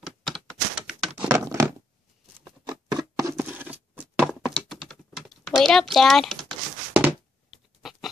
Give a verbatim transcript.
Wait up, Dad.